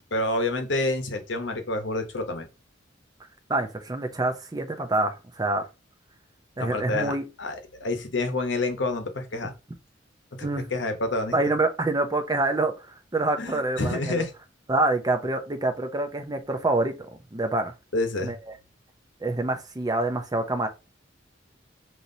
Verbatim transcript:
Pero obviamente Inception, marico, es burda de chulo también. Ah, Inception le echa siete patadas. O sea, es, es Aparte, ajá, muy. ahí, ahí si tienes buen elenco, no te puedes quejar. No te mm, puedes quejar de Ahí no protagonista. me, ahí no me puedo quejar de los, de los actores, de pana que. Ah, DiCaprio, DiCaprio creo que es mi actor favorito, de pana. Me- Dice, es demasiado, demasiado